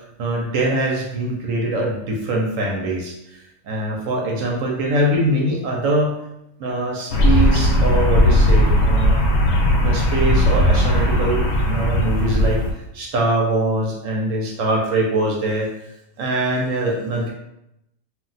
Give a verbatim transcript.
uh, there has been created a different fan base. Uh, for example, there have been many other uh, space or what is say uh, uh, space or astronautical uh, movies like Star Wars and the Star Trek was there, and uh,